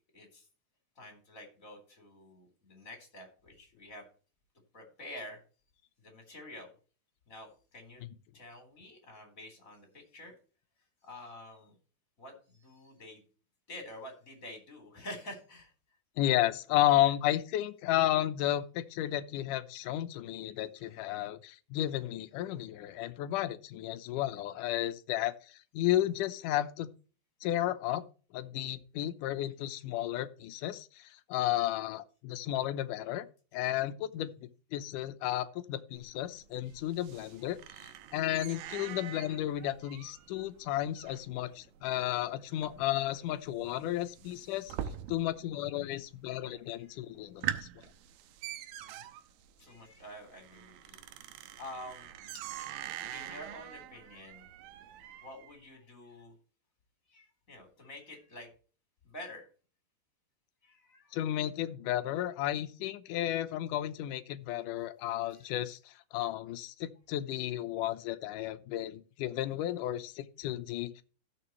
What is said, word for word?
it's time to like go to the next step, which we have to prepare the material. Now, can you tell me, uh, based on the picture, um, what do they did or what did they do? Yes, um, I think um, the picture that you have shown to me, that you have given me earlier and provided to me as well, is that you just have to tear up uh, the paper into smaller pieces. Uh, the smaller the better, and put the p- pieces, uh, put the pieces into the blender, and fill the blender with at least two times as much, uh, as mu- uh, as much water as pieces. Too much water is better than too little as well. So much, I agree with you. Um, in your own opinion, what would you do, you know, to make it like better? To make it better, I think if I'm going to make it better, I'll just um stick to the ones that I have been given with, or stick to the